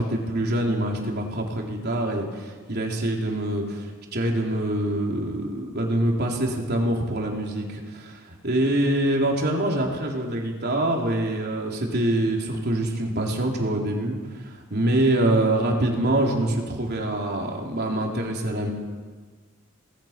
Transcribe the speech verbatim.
j'étais plus jeune, il m'a acheté ma propre guitare et il a essayé de me, je dirais, de me, bah, de me passer cet amour pour la musique. Et éventuellement, j'ai appris à jouer de la guitare et euh, c'était surtout juste une passion, tu vois, au début. Mais euh, rapidement, je me suis trouvé à bah, m'intéresser à la musique.